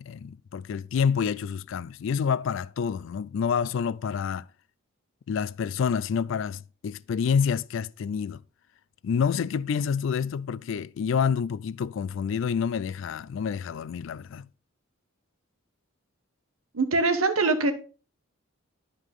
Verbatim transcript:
en- porque el tiempo ya ha hecho sus cambios. Y eso va para todo, ¿no? No va solo para las personas, sino para las experiencias que has tenido. No sé qué piensas tú de esto porque yo ando un poquito confundido y no me deja, no me deja dormir, la verdad. Interesante lo que